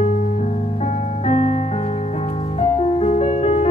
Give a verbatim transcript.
(no speech)